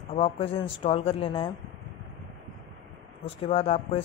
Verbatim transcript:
अब आपको इसे इंस्टॉल कर लेना है। उसके बाद आपको